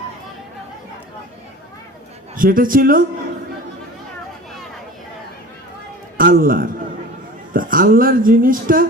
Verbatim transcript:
সেটা ছিল আল্লাহর। তা আল্লাহর জিনিসটা